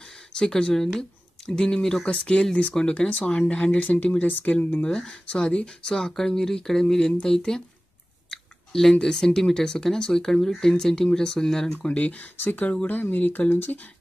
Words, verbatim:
So ఇక్కడ చూడండి, దీన్ని మీరు ఒక స్కేల్ తీసుకోండి, ఓకేనా. So hundred hundred centimetre scale ఉంటుంది కదా, సో అది సో అక్కడ మీరు ఇక్కడ మీరు ఎంతైతే లెంత్ సెంటీమీటర్స్, ఓకేనా. సో ఇక్కడ మీరు టెన్ సెంటీమీటర్స్ వదిలినారనుకోండి, సో ఇక్కడ కూడా మీరు ఇక్కడ నుంచి